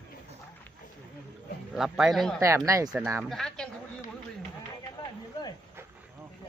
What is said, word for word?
รับไปหนึ่งแต้มในสนาม